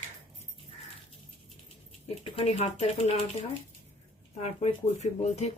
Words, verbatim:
একটুখানি হাতটা এরকম নাড়াতে হয়, তারপরে কুলফি বলতে